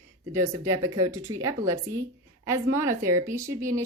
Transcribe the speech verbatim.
The dose of Depakote to treat epilepsy as monotherapy should be initiated